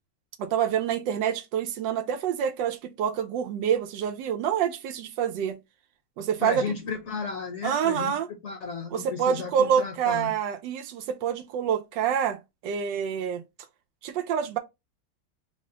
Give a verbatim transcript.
Eu tava vendo na internet que estão ensinando até a fazer aquelas pipoca gourmet, você já viu? Não é difícil de fazer. Você Para faz a a gente pipoca. preparar, né? Para a gente Aham. preparar, não Você pode precisar contratar. colocar. Isso, você pode colocar. é, Tipo aquelas